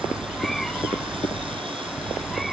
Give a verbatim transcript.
(no speech)